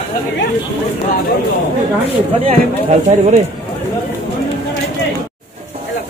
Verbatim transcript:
Salsa boleh.